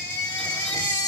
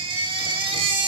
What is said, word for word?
(no speech)